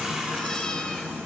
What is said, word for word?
(no speech)